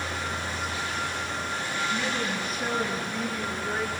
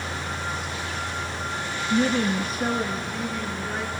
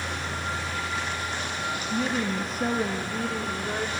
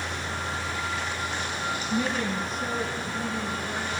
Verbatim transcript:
Knitting, sewing, reading, writing.